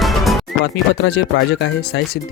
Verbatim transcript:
बातमीपत्राचे प्रायोजक आहे साई सिद्धी